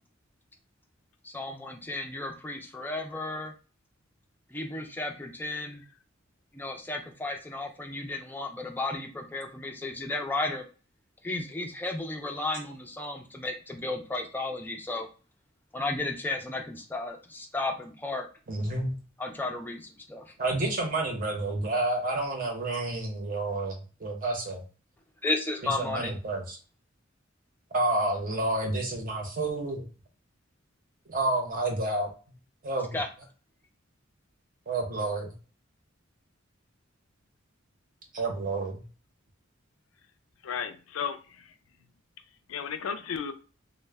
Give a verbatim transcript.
Psalm one ten, you're a priest forever. Hebrews chapter ten, you know, a sacrifice and offering you didn't want, but a body you prepared for me. So you see that writer, he's he's heavily relying on the Psalms to make to build Christology. So when I get a chance and I can stop stop and park, mm-hmm. I'll try to read some stuff. Uh, get your money, brother. I, I don't want to ruin your your hustle. This is get my money. money first. Oh Lord, this is my food. Oh my God. Oh, okay. Oh Lord. Oh Lord. Right. So, yeah, when it comes to